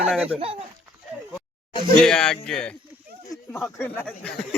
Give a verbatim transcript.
आगे